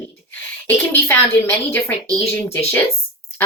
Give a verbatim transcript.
It can be found in many different Asian dishes.